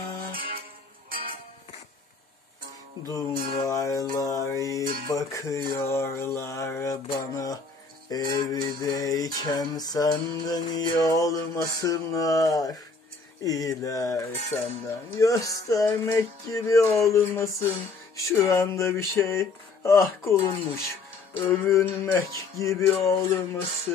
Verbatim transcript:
Duvarlar bakıyorlar bana, evdeyken senden iyi olmasınlar. İyiler senden göstermek gibi olmasın. Şu anda bir şey ah kulunmuş, övünmek gibi olmasın.